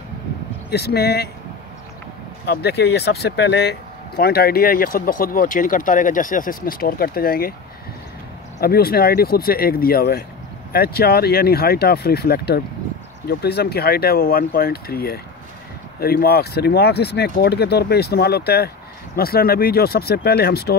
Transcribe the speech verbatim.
इसमें अब देखिए, ये सबसे पहले पॉइंट आईडी है, ये ख़ुद ब खुद वो चेंज करता रहेगा जैसे जैसे इसमें स्टोर करते जाएंगे। अभी उसने आईडी खुद से एक दिया हुआ है। एच आर यानी हाइट ऑफ रिफ्लेक्टर, जो प्रिज्म की हाइट है वो वन पॉइंट थ्री है। रिमार्क्स रिमार्क्स इसमें कोड के तौर पे इस्तेमाल होता है। मसलन अभी जो सबसे पहले हम स्टोर